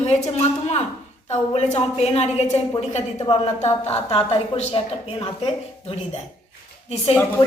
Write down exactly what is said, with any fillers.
হয়েছে মা তোমার? তা ও বলেছে আমার পেন হারিয়ে গেছে, আমি পরীক্ষা দিতে পারবো না। তা তাড়াতাড়ি করে সে একটা পেন হাতে ধরিয়ে দেয়। সেই